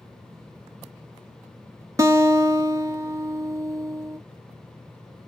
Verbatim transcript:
(no speech)